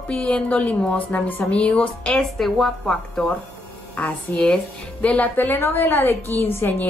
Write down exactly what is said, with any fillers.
pidiendo limosna, mis amigos, este guapo actor, así es, de la telenovela de quinceañeras.